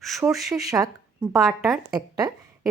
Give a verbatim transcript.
সর্ষে শাক বাটার একটা